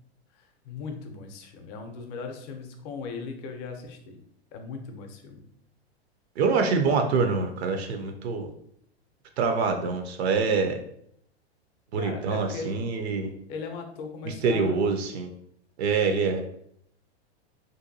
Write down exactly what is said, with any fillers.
Muito bom esse filme. É um dos melhores filmes com ele que eu já assisti. É muito bom esse filme. Eu não achei ele bom ator, não, cara. Eu achei ele muito travadão. Só é Cara, é bonitão, porque assim, ele, e ele é um ator comercial, né? misterioso, assim. É, ele é.